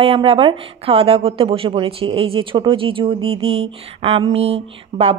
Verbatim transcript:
তাই আমরা আবার খাওয়া দাওয়া করতে বসে পড়েছি। এই যে ছোট জিজু, দিদি, আমি, বাবু